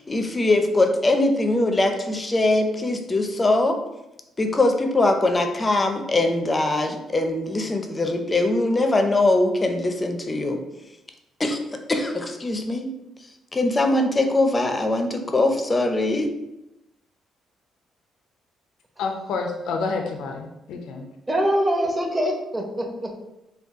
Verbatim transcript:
If you have got anything you would like to share, please do so, because people are gonna come and uh, and listen to the replay. We will never know who can listen to you. Excuse me. Can someone take over? I want to cough. Sorry. Of course. Oh, go ahead, Kibati. You can. No, no, no, it's okay.